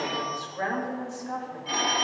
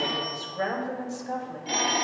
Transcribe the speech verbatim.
Scramble and scuffle.